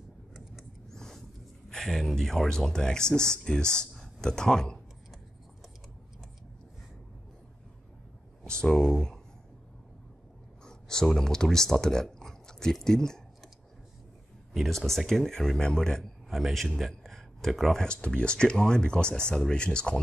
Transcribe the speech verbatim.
And the horizontal axis is the time. So, so the motorist started at fifteen meters per second, and remember that I mentioned that the graph has to be a straight line because acceleration is constant.